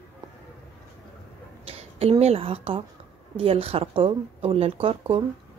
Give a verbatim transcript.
الملعقة ديال الخرقوم اولا الكركم